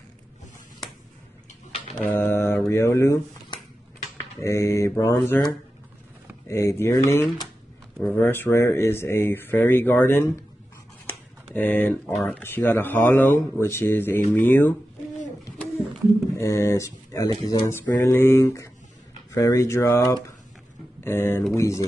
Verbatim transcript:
uh, Riolu, a Bronzer, a Deerling. Reverse rare is a Fairy Garden, and our, she got a holo, which is a Mew, and Alakazam Spearlink, Fairy Drop, and Weezing.